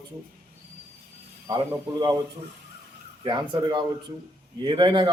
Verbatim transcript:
కాళ్ళ నొప్పులు కావచ్చు, క్యాన్సర్ కావచ్చు, ఏదైనా